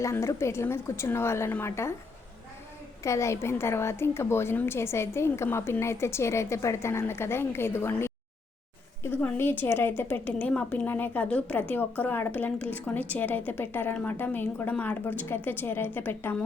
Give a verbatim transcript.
అందరూ పీటల మీద కూర్చున్న వాళ్ళు అనమాట. ఇంకా అది అయిపోయిన తర్వాత ఇంకా భోజనం చేసి అయితే ఇంకా మా పిన్న అయితే చీర అయితే పెడతానంది కదా, ఇంకా ఇదిగోండి ఇదిగోండి ఈ చీర అయితే పెట్టింది. మా పిన్ననే కాదు ప్రతి ఒక్కరూ ఆడపిల్లని పిలుచుకొని చీర అయితే పెట్టారనమాట. మేము కూడా మా ఆడపడుచుకి అయితే చీర అయితే పెట్టాము.